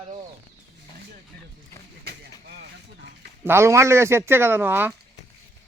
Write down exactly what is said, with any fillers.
నాలుగు మాటలు చేసి వచ్చే కదా నువ్వు